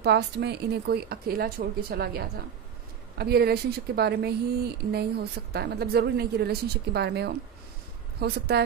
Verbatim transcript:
Past में इन्हें कोई अकेला छोड़ के चला गया था। अब ये रिलेशनशिप के बारे में ही नहीं हो सकता है, मतलब ज़रूरी नहीं कि रिलेशनशिप के बारे में हो हो सकता है